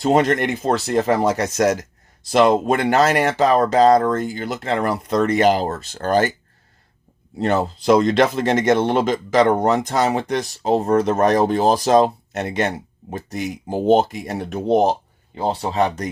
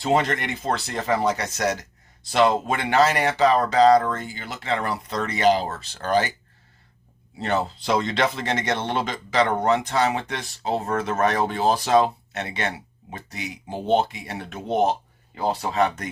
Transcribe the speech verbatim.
two hundred eighty-four C F M, like I said. So with a nine amp hour battery, you're looking at around thirty hours, all right? You know, so you're definitely going to get a little bit better runtime with this over the Ryobi also. And again, with the Milwaukee and the DeWalt, you also have the